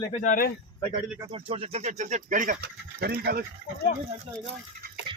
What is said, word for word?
लेके जा रहे हैं भाई, गाड़ी लेकर तो छोड़, चलते चलते गाड़ी का गाड़ी निकालो।